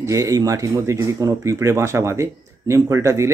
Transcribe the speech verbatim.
যে এই মাটির মধ্যে যদি কোনো পিঁপড়ে বাসা বাঁধে নিম খোলটা দিলে